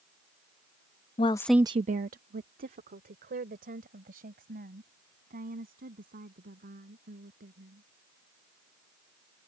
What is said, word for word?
While Saint Hubert with difficulty cleared the tent of the Sheikh's men, Diana stood beside the Baban and looked at him.